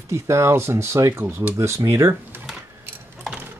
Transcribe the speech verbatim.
fifty thousand cycles with this meter.